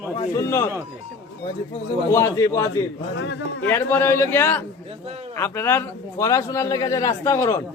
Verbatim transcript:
সুন্নত ওয়াজিব ওয়াজিব এরপরে হইল গিয়া আপনারা পড়াশোনার লেগে যে রাস্তা করুন